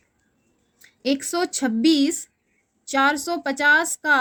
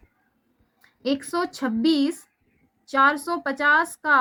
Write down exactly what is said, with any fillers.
एक सौ छब्बीस चार सौ पचास का